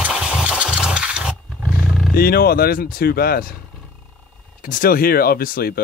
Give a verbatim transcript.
You know what, that isn't too bad. You can still hear it obviously, but